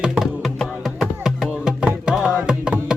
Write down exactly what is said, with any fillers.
তোমায় বলতে পারিনি।